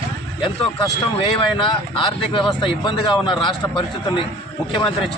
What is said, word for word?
ఎంతో కష్టం వ్యయమైన ఆర్థిక వ్యవస్థ ఇబ్బందిగా ఉన్న రాష్ట్ర పరిస్థితుల్ని ముఖ్యమంత్రి